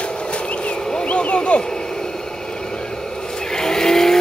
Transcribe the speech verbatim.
Go, go, go, go!